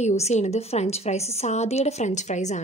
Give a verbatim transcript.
Use ചെയ്യുന്നത് French fries സാദിയുടെ French fries ആണ്.